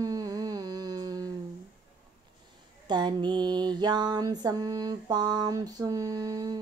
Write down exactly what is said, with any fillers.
तनीयां सम्पांसुं